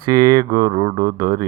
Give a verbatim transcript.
చేగొరుడు దొరి